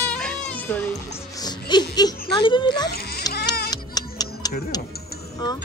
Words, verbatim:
Ih, ih, lali bebe lali. Gördün mü? Ja.